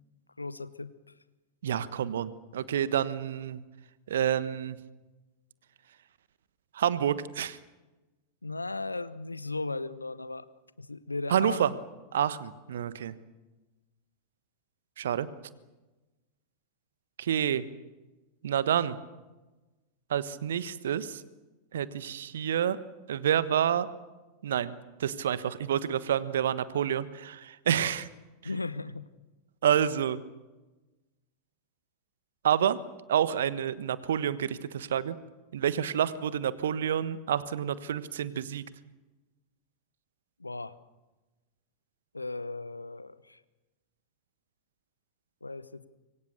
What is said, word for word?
Großer Tipp. Ja, come on. Okay, dann ähm, Hamburg. Na, nicht so weit im Norden, aber es wäre Hannover. Aachen. Na, okay. Schade. Okay. Na dann. Als nächstes hätte ich hier. Wer war. Nein, das ist zu einfach. Ich wollte gerade fragen, wer war Napoleon? Also. Aber auch eine Napoleon gerichtete Frage. In welcher Schlacht wurde Napoleon achtzehnhundertfünfzehn besiegt? Wow. Äh, weiß jetzt